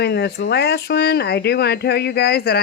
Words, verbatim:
In this last one, I do want to tell you guys that